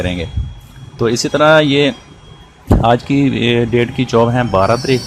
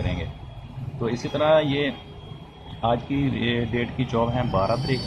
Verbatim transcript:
करेंगे। तो इसी तरह ये आज की डेट की जॉब है बारह तारीख